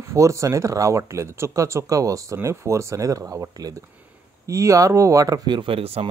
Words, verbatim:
Force అనేది రావట్లేదు, చుక్క చుక్క వస్తున్నాయి, ఫోర్స్ అనేది రావట్లేదు. ఈ ఆర్ఓ వాటర్ ప్యూరిఫైర్కి సంబంధించి